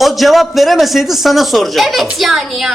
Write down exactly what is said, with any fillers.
O cevap veremeseydi sana soracaktım. Evet yani ya.